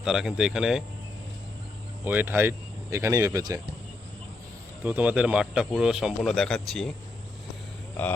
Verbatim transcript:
তারা কিন্তু এখানে ওয়েট হাইট এখানেই মেপেছে। তো তোমাদের মাঠটা পুরো সম্পূর্ণ দেখাচ্ছি।